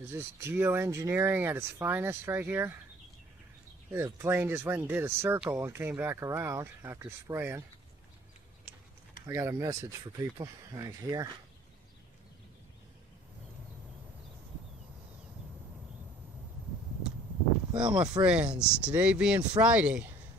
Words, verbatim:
Is this geoengineering at its finest right here? The plane just went and did a circle and came back around after spraying. I got a message for people right here. Well, my friends, today being Friday,